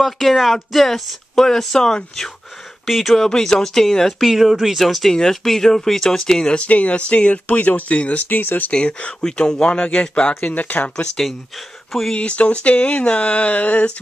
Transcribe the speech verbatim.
Fucking out this with a song. Be drill, please don't stain us. Be drill, please don't stain us. Be drill, please don't stain us. Stain us, stain us, please don't stain us. Stain us, stain us. We don't wanna get back in the camp for stain. Please don't stain us.